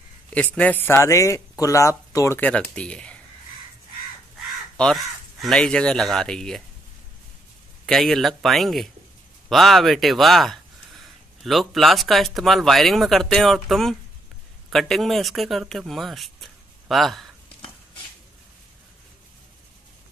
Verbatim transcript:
इसने सारे गुलाब तोड़ के रख दिए और नई जगह लगा रही है। क्या ये लग पाएंगे? वाह बेटे वाह, लोग प्लास का इस्तेमाल वायरिंग में करते हैं और तुम कटिंग में इसके करते हो। मस्त, वाह।